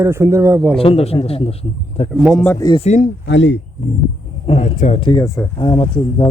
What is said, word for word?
সুন্দরভাবে বলো। সুন্দর সুন্দর সুন্দর সুন্দর। মোহাম্মদ ইয়াসিন আলী। আচ্ছা ঠিক আছে। আমার তো